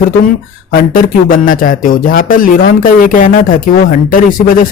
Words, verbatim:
फिर तुम हंटर क्यों बनना चाहते हो। जहां पर लिरॉन का ये कहना था कि वो हंटर इसी वजह से